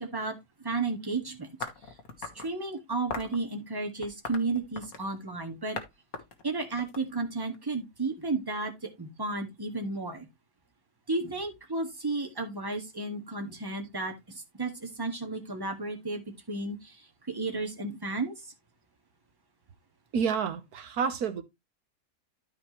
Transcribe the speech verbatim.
about fan engagement. Streaming already encourages communities online, but interactive content could deepen that bond even more. Do you think we'll see a rise in content that is, that's essentially collaborative between creators and fans? Yeah, possibly.